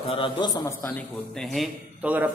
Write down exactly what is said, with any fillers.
अठारह दो समस्थानिक होते हैं। तो अगर